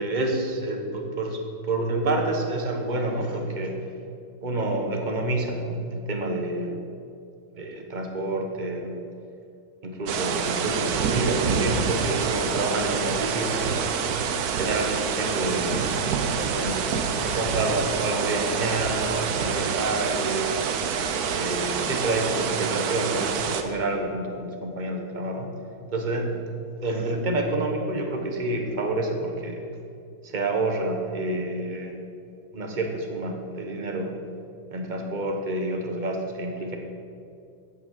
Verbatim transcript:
Es, eh, por, por- por- en parte es, es algo bueno, ¿no? Porque uno economiza, ¿no? El tema de, de transporte, incluso, incluso de comida también, porque trabajar en una oficina generalmente siempre eh, comprar algo de mañana, algo de tarde, eh, siempre hay como que tentación, ¿no? De comer algo junto con tus compañeros de trabajo. Entonces, en el tema económico yo creo que sí favorece porque se ahorra eh, una cierta suma de dinero en el transporte y otros gastos que implica.